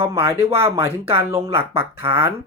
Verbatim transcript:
ความหมายได้ว่าหมายถึงการลงหลักปักฐาน